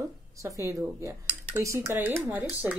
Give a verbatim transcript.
सफेद हो गया। तो इसी तरह ये हमारे शरीर